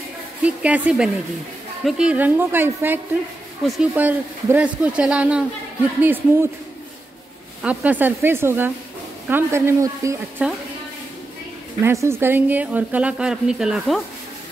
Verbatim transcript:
कि कैसे बनेगी, क्योंकि रंगों का इफेक्ट, उसके ऊपर ब्रश को चलाना, जितनी स्मूथ आपका सरफेस होगा काम करने में उतनी अच्छा महसूस करेंगे और कलाकार अपनी कला को